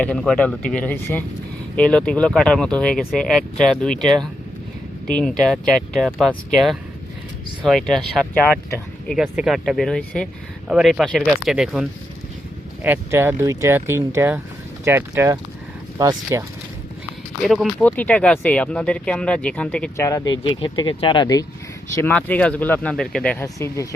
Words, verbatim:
দেখেন কয়টা লতি বের হয়েছে। এই লতিগুলো কাটার মতো হয়ে গেছে। একটা, দুইটা, তিনটা, চারটা, পাঁচটা, ছয়টা, সাতটা, আটটা। এই গাছ থেকে আটটা বের হয়েছে। আবার এই পাশের গাছটা দেখুন, একটা, দুইটা, তিনটা, চারটা, পাঁচটা। এরকম প্রতিটা গাছে আপনাদেরকে আমরা যেখান থেকে চারা দিই, যে ক্ষেত থেকে চারা দিই, সে মাতৃ গাছগুলো আপনাদেরকে দেখাচ্ছি যে